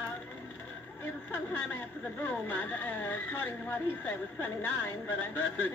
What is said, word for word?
Uh, it was sometime after the boom, uh, according to what he said, it was twenty-nine, but I... That's it.